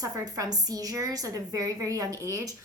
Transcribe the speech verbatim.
suffered from seizures at a very, very young age.